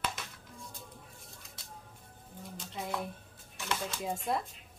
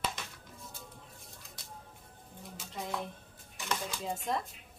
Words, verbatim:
निమ్మकाय కలిపేసి